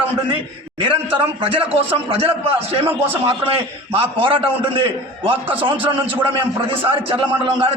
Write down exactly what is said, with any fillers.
ఉంటుంది. నిరంతరం ప్రజల కోసం, ప్రజల క్షేమం కోసం మాత్రమే మా పోరాటం ఉంటుంది. ఒక్క సంవత్సరం నుంచి కూడా మేము ప్రతిసారి చర్ల మండలం కానీ